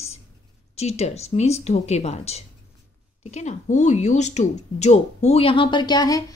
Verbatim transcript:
Cheaters means धोखेबाज, ठीक है ना। हु यूज टू, जो, हु यहाँ पर क्या है,